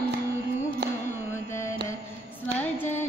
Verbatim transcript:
गुरुहोदर स्वजन